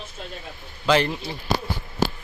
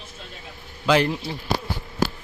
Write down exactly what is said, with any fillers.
ভাই